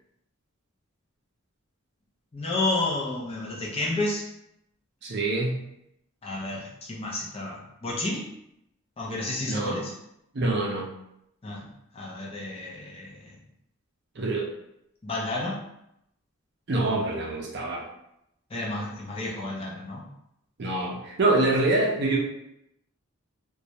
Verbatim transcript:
No, ¿de Kempes? Sí. A ver, ¿quién más estaba? ¿Bochín? Aunque no sé si sé cuál No, es. no, no. Ah, a ver, eh... Pero, ¿Valdano? no, pero no estaba. Era más, es más viejo Valdano, ¿no? No, no, la realidad de que